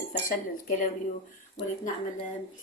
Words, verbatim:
الفشل الكلوي، وليت نعمل